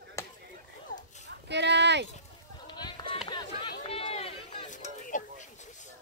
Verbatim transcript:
Kia đây.